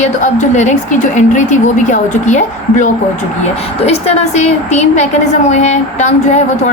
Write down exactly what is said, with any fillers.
तो अब जो लिरिक्स की जो एंट्री थी वो भी क्या हो चुकी है, ब्लॉक हो चुकी है। तो इस तरह से तीन मैकेनिज्म हुए हैं। टंग जो है वो थोड़ा